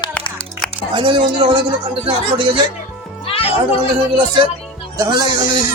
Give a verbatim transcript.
finally বন্ধুরা অনেকগুলো contestant upload হয়ে গেছে, আরেকটা কন্টেস্টেন্ট চলে আসছে, দেখা যাক এখানে